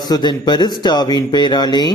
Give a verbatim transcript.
அசுதன் பரிஸ்டாவின் பெயராலே